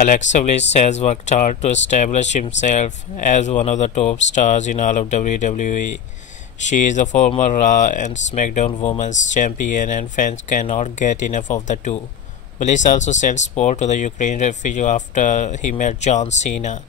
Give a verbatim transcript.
Alexa Bliss has worked hard to establish himself as one of the top stars in all of W W E. She is a former Raw and SmackDown Women's Champion, and fans cannot get enough of the two. Bliss also sent support to the Ukraine refugee after he met John Cena.